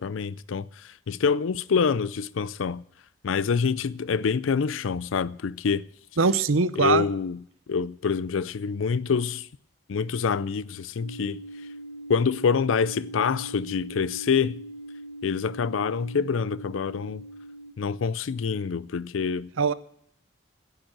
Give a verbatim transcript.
Exatamente. Então, a gente tem alguns planos de expansão, mas a gente é bem pé no chão, sabe? Porque Não, sim, claro. eu, eu, por exemplo, já tive muitos, muitos amigos assim que, quando foram dar esse passo de crescer, eles acabaram quebrando, acabaram não conseguindo, porque